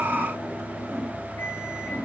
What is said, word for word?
(no speech)